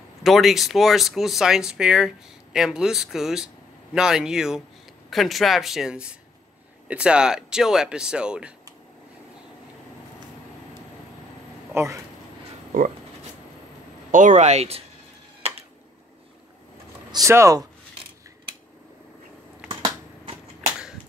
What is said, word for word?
Dora the Explorer School Science Fair and Blue's Clues, Not in You, Contraptions. It's a Joe episode. Or, or, all right. So,